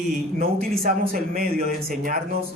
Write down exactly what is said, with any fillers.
y no utilizamos el medio de enseñarnos